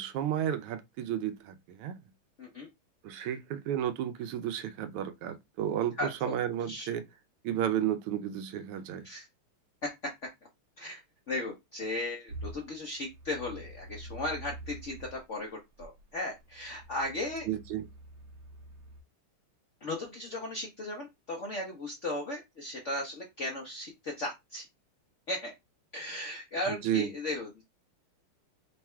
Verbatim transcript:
সময়ের ঘাটতি যদি থাকে, হ্যাঁ? হু, হু। তো সেই ক্ষেত্রে নতুন কিছু তো শেখা দরকার। তো অল্প তা তো সময়ের মধ্যে অবশ্যই। কিভাবে নতুন কিছু শেখা যায়? দেখুন যে নতুন কিছু শিখতে হলে আগে সময়ের ঘাটতির চিন্তাটা পরে করতে হবে। হ্যাঁ? আগে জি, জি। নতুন কিছু যখনই শিখতে যাবেন, তখনই আগে বুঝতে হবে যে সেটা আসলে কেন শিখতে চাচ্ছি। হ্যাঁ? কারণ জি, কি দেখুন